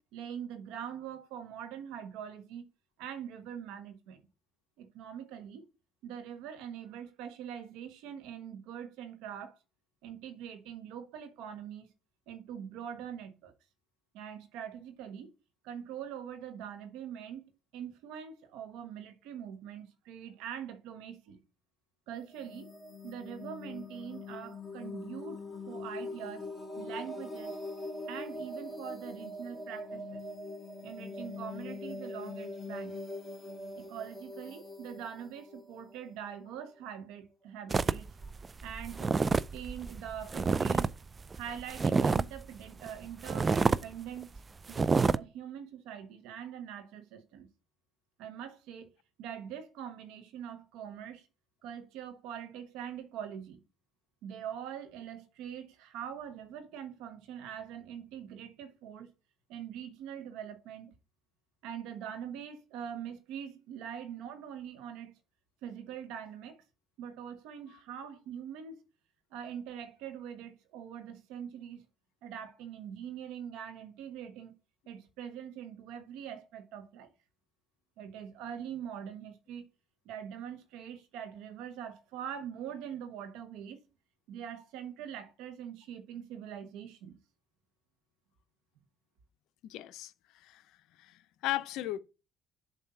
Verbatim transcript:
laying the groundwork for modern hydrology and river management. Economically, the river enabled specialization in goods and crafts, integrating local economies into broader networks. And strategically, control over the Danube meant influence over military movements, trade, and diplomacy. Culturally, the river maintained a conduit for ideas, languages, and even for the regional practices, enriching communities along its banks. Ecologically, the Danube supported diverse habit, habitats and sustained the fisheries, highlighting interpret- uh, interdependence between human societies and the natural systems. I must say that this combination of commerce, culture, politics, and ecology, they all illustrates how a river can function as an integrative force in regional development, and the Danube's uh, mysteries lied not only on its physical dynamics but also in how humans uh, interacted with it over the centuries, adapting engineering and integrating its presence into every aspect of life. It is early modern history that demonstrates that rivers are far more than the waterways, they are central actors in shaping civilizations. Yes, absolute.